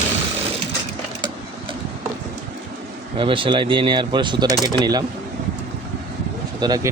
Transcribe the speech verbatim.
এভাবে সেলাই দিয়ে নেওয়ার পরে সুতোটা কেটে নিলাম। সুতোটা